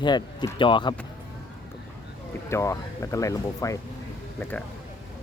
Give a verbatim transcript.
แค่ติดจอครับติดจอแล้วก็ไล่ระบบไฟแล้วก็